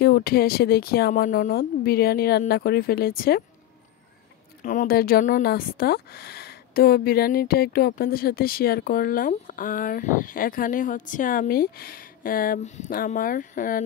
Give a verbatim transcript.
উঠে এসে দেখি আমার ননদ বিরিয়ানি রান্না করে ফেলেছে আমাদের জন্য নাস্তা। তো বিরিয়ানিটা একটু আপনাদের সাথে শেয়ার করলাম। আর এখানে হচ্ছে আমি আমার